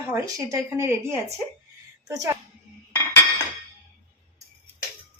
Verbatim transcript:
হয় সেটা এখানে রেডি আছে। তো